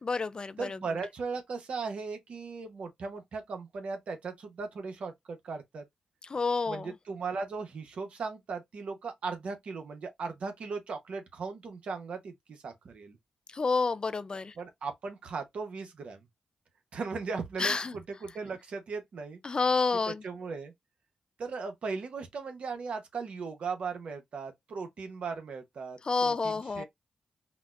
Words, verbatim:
बरोबर, तर बरोबर. बऱ्याच वेळा कसं आहे, की मोठ्या-मोठ्या कंपन्या त्याच्यात सुद्धा थोडे शॉर्टकट काढतात. म्हणजे हो. तुम्हाला जो हिशोब सांगतात ती लोकं अर्धा किलो म्हणजे अर्धा किलो चॉकलेट खाऊन तुमच्या अंगात इतकी साखर येईल. हो, बरोबर. पण आपण खातो वीस ग्रॅम. तर म्हणजे आपल्याला कुठे-कुठे लक्षात येत नाही, की हो. त्याच्यामुळे तर अ, पहिली गोष्ट म्हणजे आणि आजकाल योगा बार मिळतात, प्रोटीन बार मिळतात, हो, हो, प्रोटीन हो. शेक